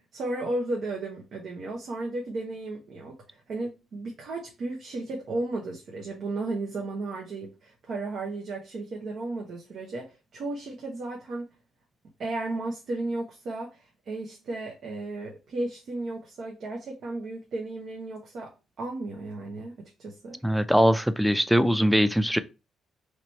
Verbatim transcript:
Sonra orada da ödem ödemiyor. Sonra diyor ki deneyim yok. Hani birkaç büyük şirket olmadığı sürece, buna hani zaman harcayıp para harcayacak şirketler olmadığı sürece çoğu şirket zaten eğer master'ın yoksa, e, işte e, PhD'nin yoksa, gerçekten büyük deneyimlerin yoksa almıyor yani açıkçası. Evet, alsa bile işte uzun bir eğitim süreci